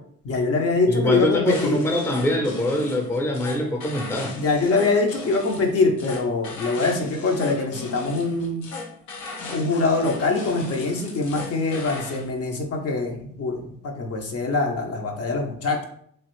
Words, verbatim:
Ya yo le había dicho que Igual iba a yo tengo tu competir. número también, lo puedo, le puedo llamar y le puedo comentar. Ya yo le había dicho que iba a competir, pero le voy a decir que, cónchale, que necesitamos un, un jurado local y con experiencia y que más que Vanessa Meneses para que, para que juece la- la- las batallas de los muchachos.